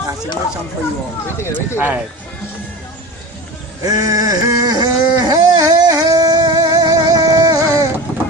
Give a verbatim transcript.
Ah, señor Sanfoibo. Ay. Eh, eh, eh, eh.